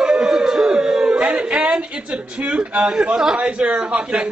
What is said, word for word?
It's a toque. And, and it's a toque, uh, Budweiser hockey night.